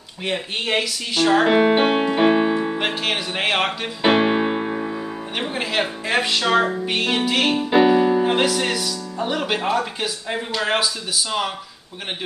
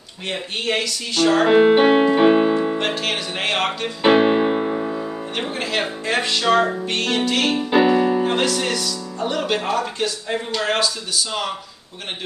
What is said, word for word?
We have E, A, C sharp. Left hand is an A octave. And then we're going to have F sharp, B, and D. Now this is a little bit odd because everywhere else through the song we're going to do